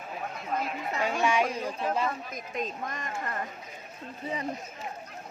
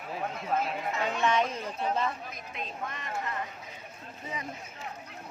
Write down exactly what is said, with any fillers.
เป็นไรอยู่ใช่ปะปิติมากค่ะเพื่อน